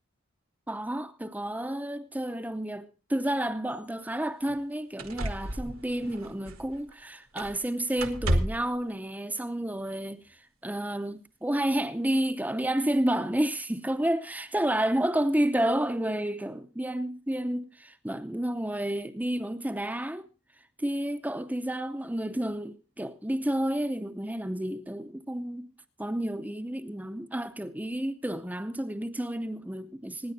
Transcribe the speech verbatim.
Có, tớ có chơi với đồng nghiệp. Thực ra là bọn tớ khá là thân ấy, kiểu như là trong team thì mọi người cũng uh, xem xem tuổi nhau nè, xong rồi ờ, cũng hay hẹn đi kiểu đi ăn xiên bẩn ấy. Không biết, chắc là mỗi công ty tớ mọi người kiểu đi ăn xiên bẩn xong rồi đi bóng chà đá. Thì cậu thì sao? Mọi người thường kiểu đi chơi ấy, thì mọi người hay làm gì? Tớ cũng không có nhiều ý định lắm, à, kiểu ý tưởng lắm cho việc đi chơi nên mọi người cũng phải suy